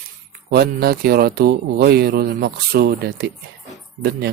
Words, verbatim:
wan nakiratu ghairul maqsudati. Dan yang